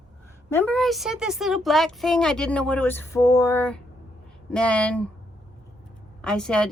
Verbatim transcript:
Remember I said this little black thing, I didn't know what it was for? Then I said,